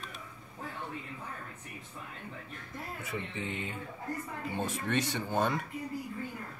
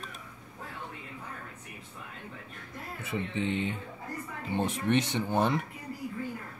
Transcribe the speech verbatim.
This would be the most recent one.